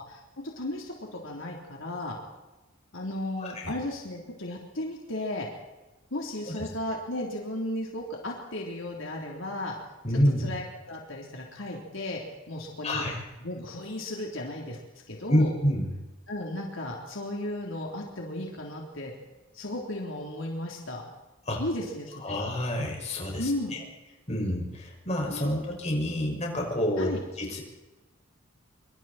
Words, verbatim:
ほんと試したことがないから、あの、あれですね、ちょっとやってみて、もしそれそうです。がね、自分にすごく合っているようであれば、ちょっと辛うん。いことあったりしたら書いて、もうそこにはい。全部封印するじゃないですけど、うんうん。うん、なんかそういうのあってもいいかなって、すごく今思いました。いいあ、ですね、それ。はい、そうですね。うん。うん。まあ、その時に、なんかこう、はい。じつ